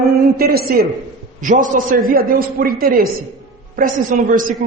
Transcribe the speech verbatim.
um interesseiro. Jó só servia a Deus por interesse. Presta atenção no versículo